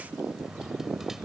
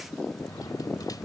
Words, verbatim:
(no speech)